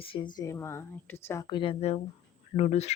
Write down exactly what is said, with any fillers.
যে মা একটু চা কইরা দাও, নুডলস